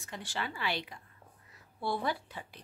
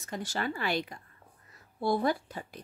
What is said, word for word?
इसका निशान आएगा ओवर थर्टी।